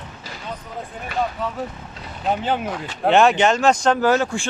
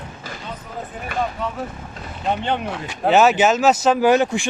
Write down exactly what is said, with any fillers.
Daha sonra senin lakabın Yamyam Nuri. Ya gelmezsen böyle kuşu